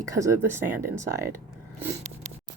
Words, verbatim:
because of the sand inside.